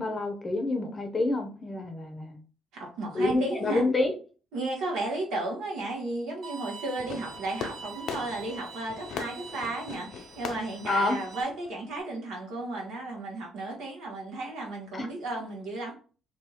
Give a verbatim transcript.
Bao lâu, kiểu, giống như một hai tiếng hông? Hay là là là Học một chỉ hai tiếng ba hả? bốn tiếng? Nghe có vẻ lý tưởng á nhỉ, vì giống như hồi xưa đi học đại học cũng thôi là đi học, ơ, cấp hai, cấp ba á nhỉ? Nhưng mà hiện tại Ờ. là với cái trạng thái tinh thần của mình á là mình học nửa tiếng là mình thấy là mình cũng biết ơn mình dữ lắm.